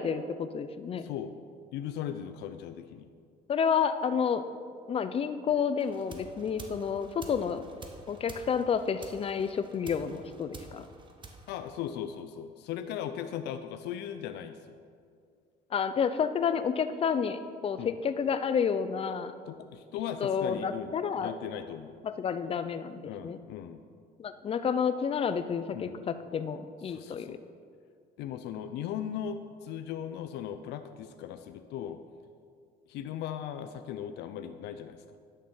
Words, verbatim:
てるってことですよね。そう許されてるカルチャー的に。それはあの、まあ、銀行でも別にその外のお客さんとは接しない職業の人ですか？あ、そうそうそうそう。それからお客さんと会うとかそういうんじゃないんですよ。あ、じゃあさすがにお客さんにこう接客があるような人はさすがにだったらやってないと思う。さすがにダメなんですね。うんうん、まあ、仲間内なら別に酒臭くてもいいという。でもその日本の通常のそのプラクティスからすると昼間酒飲むってあんまりないじゃないですか。